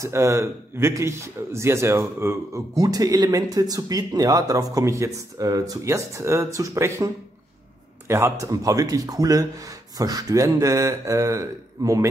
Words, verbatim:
äh, wirklich sehr, sehr äh, gute Elemente zu bieten. Ja, darauf komme ich jetzt äh, zuerst äh, zu sprechen. Er hat ein paar wirklich coole, verstörende äh, Momente.